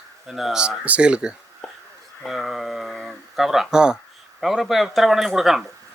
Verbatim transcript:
പിന്നെ സെയിൽക്ക് കവറ ആ കവർ ഇപ്പോൾ എത്ര വേണമെങ്കിലും കൊടുക്കാനുണ്ട്.